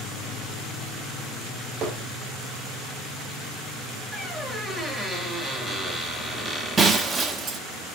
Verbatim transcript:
(no speech)